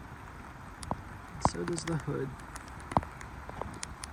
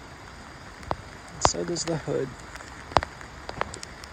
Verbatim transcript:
So does the hood.